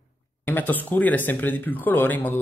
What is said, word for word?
Mi metto a scurire sempre di più il colore in modo